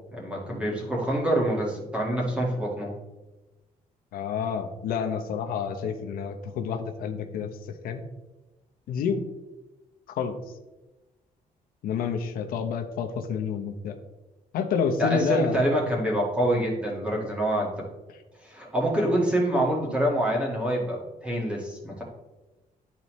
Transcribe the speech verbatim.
لما كان بيمسكوا الخنجر ويقوموا جز- طعنين نفسهم في بطنهم. اه لا، انا الصراحه شايف ان تاخد واحده في قلبك كده في السخان دي خلص، انما مش هتقعد بقى تفطفص منهم وبتاع. حتى لو لا، السم السم ده. تقريبا كان بيبقى قوي جدا لدرجة ان هو انت، او ممكن يكون سم معمول بطريقة معينة ان هو يبقى painless مثلا.